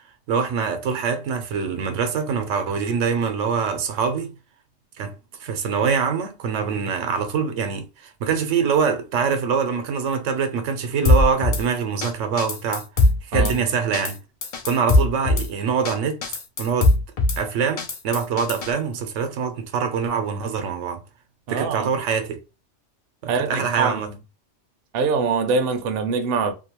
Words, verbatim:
لو احنا طول حياتنا في المدرسة كنا متعودين دايما اللي هو صحابي، كانت في ثانوية عامة كنا بن على طول يعني. ما كانش فيه اللي هو انت عارف اللي هو لما كان نظام التابلت، ما كانش فيه اللي هو وجع دماغي المذاكرة بقى وبتاع. كانت اه. الدنيا سهلة يعني. كنا على طول بقى ي- نقعد على النت ونقعد أفلام، نبعت لبعض أفلام ومسلسلات ونقعد نتفرج ونلعب ونهزر مع بعض. دي كانت اه تعتبر حياتي. كانت حياتك أحلى حياة فعلا. عامة. ايوه، ما هو دايما كنا بنجمع